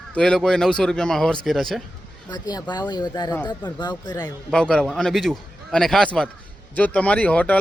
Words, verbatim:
તો એ લોકોએ નવસો રૂપિયામાં હોર્સ કર્યા છે. બાકી ભાવ વધારે હતા પણ ભાવ કરાયો ભાવ કરાવવા. અને બીજું અને ખાસ વાત, જો તમારી હોટલ